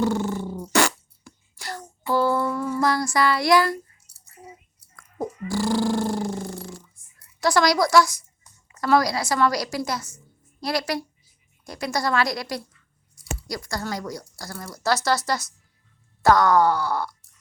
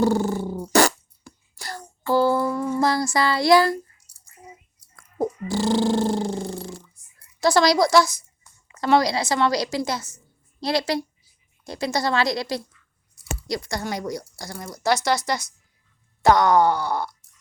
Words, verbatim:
Omang sayang. Tos sama ibu, tos. Sama Wek, sama Wek Ipin tos. Ini Ipin. Ipin tos sama adik Ipin. Yuk tos sama ibu, yuk. Tos sama ibu. Tos, tos, tos. Tos.